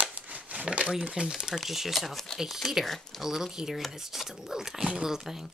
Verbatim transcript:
Or, or you can purchase yourself a heater, a little heater, and it's just a little tiny little thing.